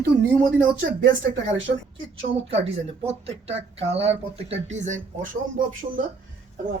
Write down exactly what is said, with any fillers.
কিন্তু new Medina হচ্ছে best একটা কালেকশন, কি চমৎকার ডিজাইন, প্রত্যেকটা কালার প্রত্যেকটা ডিজাইন অসম্ভব সুন্দর এবং